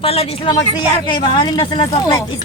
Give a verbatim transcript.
Pala di sila mag-C R kay bahalin na sila sa flight.